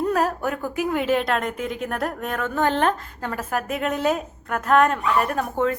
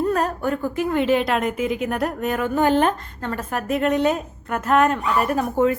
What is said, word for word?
ഇന്ന് ഒരു cooking video ആയിട്ടാണ് എത്തിയിരിക്കുന്നത്. വേറൊന്നുമല്ല, നമ്മുടെ സദ്യകളിലെ പ്രധാനം, അതായത് നമുക്ക്